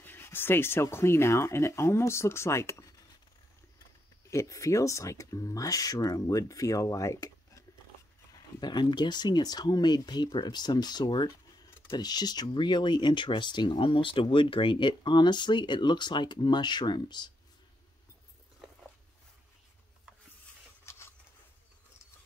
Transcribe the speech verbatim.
Stays so clean out, and it almost looks like, it feels like mushroom would feel like. But I'm guessing it's homemade paper of some sort. But it's just really interesting, almost a wood grain. It honestly, it looks like mushrooms.